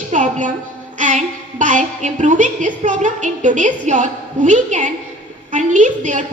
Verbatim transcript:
problem, and by improving this problem in today's youth, we can unleash their